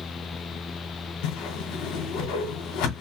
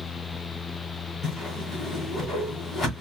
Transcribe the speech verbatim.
(no speech)